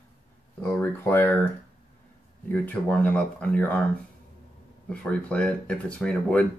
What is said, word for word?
It'll require you to warm them up under your arm before you play it, if it's made of wood.